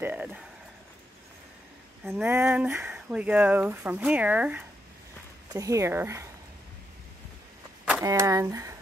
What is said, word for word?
bed. And then we go from here to here. And